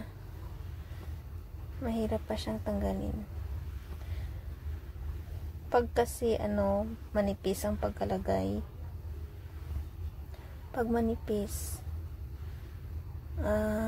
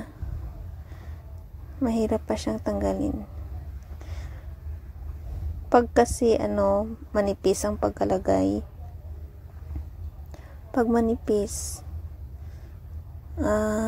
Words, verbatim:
mahirap pa siyang tanggalin. Pag kasi ano, manipis ang pagkalagay, pag manipis, ah, uh,